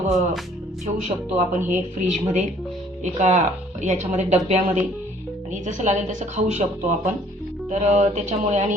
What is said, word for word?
ठेवू शकतो आपण हे फ्रीजमध्ये एका याच्यामध्ये डब्यामध्ये, आणि जसं लागेल तसं खाऊ शकतो आपण. तर त्याच्यामुळे आणि